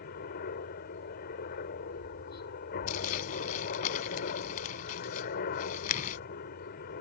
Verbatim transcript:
(no speech)